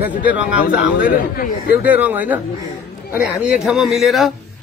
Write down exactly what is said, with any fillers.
छुट्टै रङ आउँछ आउँदैन एउटै रङ होइन अनि हामी एक ठाउँमा मिलेर